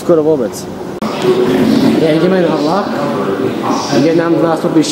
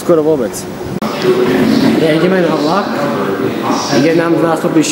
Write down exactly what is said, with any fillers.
Skoro vôbec. Ja ideme na vlak, ide nám z nástupišť